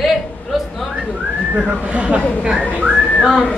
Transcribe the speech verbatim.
Ei, trouxe não, amigo. Vamos.